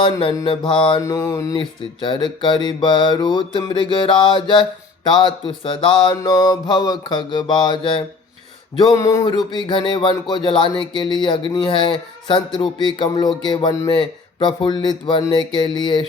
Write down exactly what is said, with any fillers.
None Bhanu निश्चर करि बरूत मृगराजय तातु सदा no भव खग बाजय। जो मोह रूपी घने वन को जलाने के लिए अग्नि है, संत रूपी कमलों के वन में प्रफुल्लित बनने के लिए